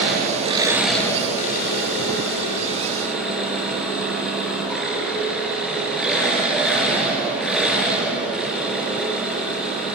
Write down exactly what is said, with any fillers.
(no speech)